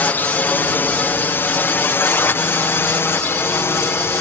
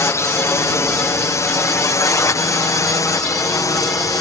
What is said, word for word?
(no speech)